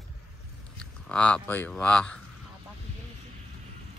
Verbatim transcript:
વાહ ભાઈ વાહ.